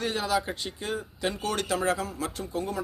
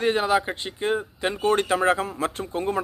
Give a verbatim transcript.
பாரதிய ஜனதா கட்சிக்கு தென்கோடி தமிழகம் மற்றும் கொங்கு